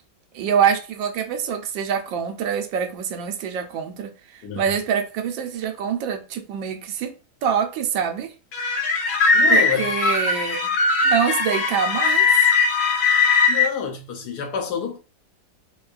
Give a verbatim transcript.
E eu acho que qualquer pessoa que esteja contra, eu espero que você não esteja contra, mas eu Não, espero que qualquer pessoa que esteja contra, tipo, meio que se toque, sabe? não, é- Porque não se deitar mais. não, tipo assim, já passou do.